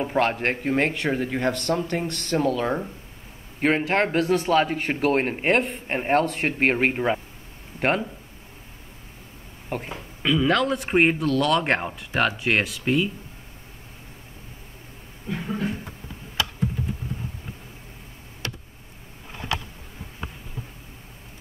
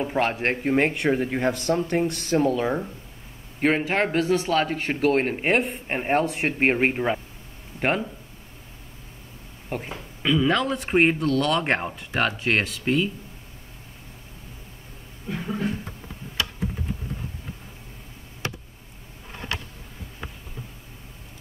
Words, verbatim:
project, you make sure that you have something similar. Your entire business logic should go in an if, and else should be a redirect. Done? Okay. Now let's create the logout.jsp.